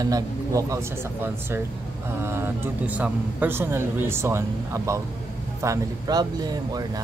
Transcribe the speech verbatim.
Nag-walk out siya sa concert uh, due to some personal reason about family problem or na